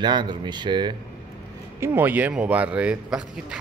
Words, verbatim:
بلند میشه. این مایع مبرد وقتی که